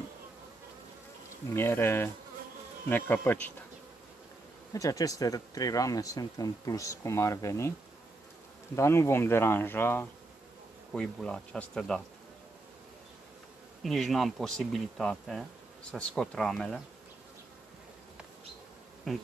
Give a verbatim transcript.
miere necăpăcită. Deci aceste trei rame sunt în plus cum ar veni, dar nu vom deranja cuibul această dată. Nici nu am posibilitate să scot ramele.